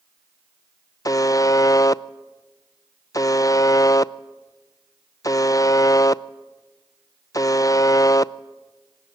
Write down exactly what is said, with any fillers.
(no speech)